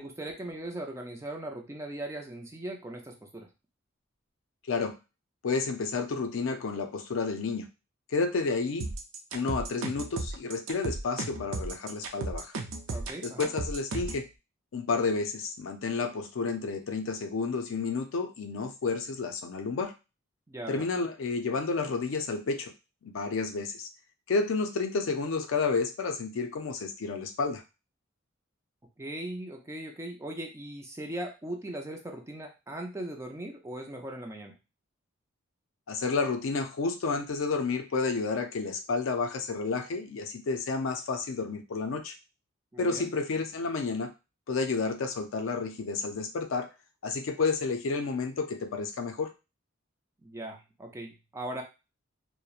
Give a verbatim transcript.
Me gustaría que me ayudes a organizar una rutina diaria sencilla con estas posturas. Claro, puedes empezar tu rutina con la postura del niño. Quédate de ahí uno a tres minutos y respira despacio para relajar la espalda baja. Ok, Después ajá. haz el esfinge un par de veces. Mantén la postura entre treinta segundos y un minuto y no fuerces la zona lumbar. Ya. Termina eh, llevando las rodillas al pecho varias veces. Quédate unos treinta segundos cada vez para sentir cómo se estira la espalda. Ok, ok, ok. Oye, ¿y sería útil hacer esta rutina antes de dormir o es mejor en la mañana? Hacer la rutina justo antes de dormir puede ayudar a que la espalda baja se relaje y así te sea más fácil dormir por la noche. Muy Pero si bien. prefieres en la mañana, puede ayudarte a soltar la rigidez al despertar, así que puedes elegir el momento que te parezca mejor. Ya, ok. Ahora,